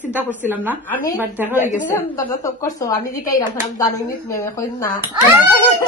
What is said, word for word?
চিন্তা করছিলাম না আমি দেখা হয়ে গেছে করছো আমি যে কাইরা জানি না